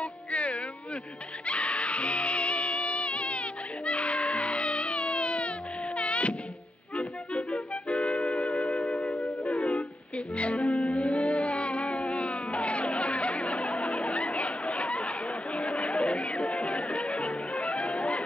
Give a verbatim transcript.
broken.